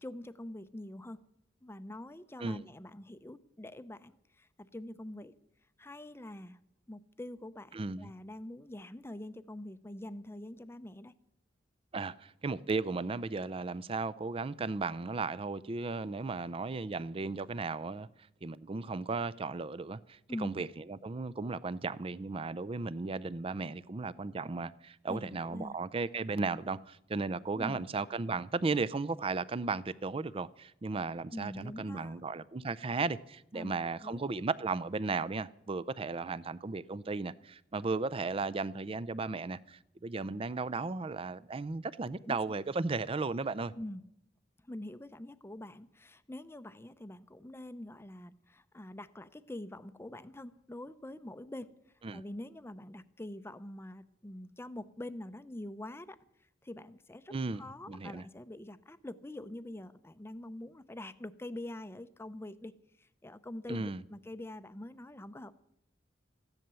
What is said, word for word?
trung cho công việc nhiều hơn và nói cho ba Ừm. mẹ bạn hiểu để bạn tập trung cho công việc? Hay là mục tiêu của bạn Ừm. là đang muốn giảm thời gian cho công việc và dành thời gian cho ba mẹ đây? À, cái mục tiêu của mình á bây giờ là làm sao cố gắng cân bằng nó lại thôi, chứ, ơ, nếu mà nói dành riêng cho cái nào á thì mình cũng không có chọn lựa được á. Cái công Ừm. việc thì nó cũng cũng là quan trọng đi, nhưng mà đối với mình, gia đình, ba mẹ thì cũng là quan trọng mà, đâu có thể nào À. bỏ cái cái bên nào được đâu. Cho nên là cố gắng Ừm. làm sao cân bằng, tất nhiên thì không có phải là cân bằng tuyệt đối được rồi, nhưng mà làm sao Ừm, cho nó đúng cân bằng, đó. gọi là, cũng kha khá đi, để Hợp mà không lý. có bị mất lòng ở bên nào đi ha. Vừa có thể là hoàn thành công việc công ty nè, mà vừa có thể là dành thời gian cho ba mẹ nè. Thì bây giờ mình đang đau đáu á là đang rất là nhức Chính đầu xác. về cái vấn đề đó luôn đó bạn ơi. Ừm, mình hiểu cái cảm giác của bạn. Nếu như vậy á thì bạn cũng nên, gọi là, à, đặt lại cái kỳ vọng của bản thân đối với mỗi bên. Tại Ừm. vì nếu như mà bạn đặt kỳ vọng mà, ừm, cho một bên nào đó nhiều quá đó, thì bạn sẽ rất Ừm, khó mình và hiểu nè. bạn sẽ bị gặp áp lực. Ví dụ như bây giờ bạn đang mong muốn là phải đạt được K-P-I ở công việc đi, thì ở công ty đi, Ừm. mà K-P-I bạn mới nói là hổng có hợp